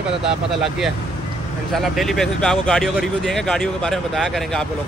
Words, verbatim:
पता पता लग गया। इंशाल्लाह डेली बेसिस पे आपको गाड़ियों का रिव्यू देंगे, गाड़ियों के बारे में बताया करेंगे आपको लोग।